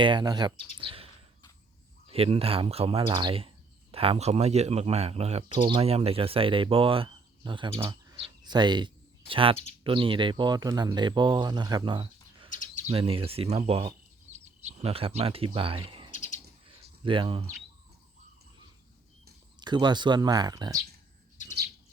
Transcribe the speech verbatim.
นะครับเห็นถามเขามาหลายถามเขามาเยอะมากๆนะครับโทรมาย้ำใดก็ใส่ไดบอนะครับเนาะใส่ชาร์จตัวนี้ไดบอตัวนั้นไดบอนะครับเนาะเมื่อนี้ก็สิมาบอกนะครับมาอธิบายเรื่องคือว่าส่วนมากนะ